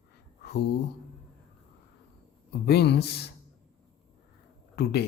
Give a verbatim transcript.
Who wins today?